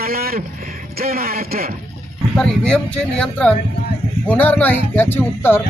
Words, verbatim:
जय महाराष्ट्र. तर ईव्हीएमचे नियंत्रण होणार नाही याचे उत्तर